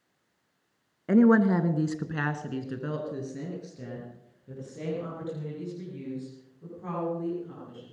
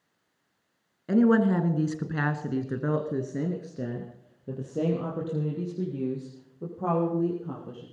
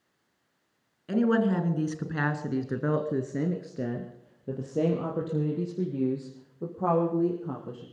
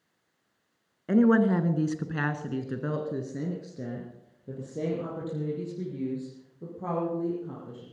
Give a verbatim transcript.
Anyone having these capacities developed to the same extent, with the same opportunities for use, would probably accomplish